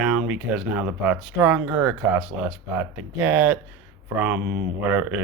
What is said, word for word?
down because now the pot's stronger, it costs less pot to get from whatever.